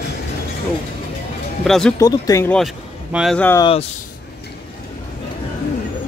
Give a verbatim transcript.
O Brasil todo tem, lógico, mas as